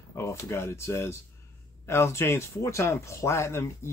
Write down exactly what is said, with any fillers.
Oh, I forgot it says Alice in Chains four-time platinum